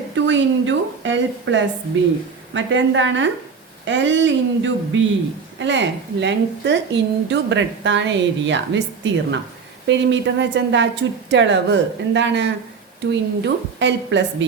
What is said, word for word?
Two into L plus B, മറ്റെന്താണ് L into B അല്ലേ. Length into ബ്രെഡ്ത്താണ് area, വിസ്തീർണം. Perimeter എന്ന് വെച്ചാൽ എന്താ, ചുറ്റളവ്. എന്താണ് two into L plus B.